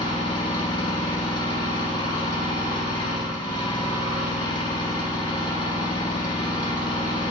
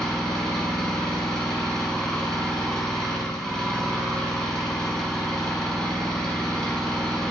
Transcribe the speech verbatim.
(no speech)